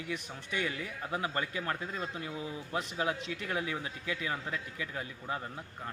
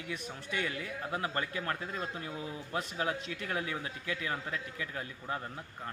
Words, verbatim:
ಈ ಸಂಸ್ಥೆಯಲ್ಲಿ ಅದನ್ನು ಬಳಕೆ ಮಾಡ್ತಿದ್ರೆ ಇವತ್ತು ನೀವು ಬಸ್ಗಳ ಚೀಟಿಗಳಲ್ಲಿ ಒಂದು ಟಿಕೆಟ್ ಏನಂತಾರೆ ಟಿಕೆಟ್ಗಳಲ್ಲಿ ಕೂಡ ಅದನ್ನು ಕಾಣ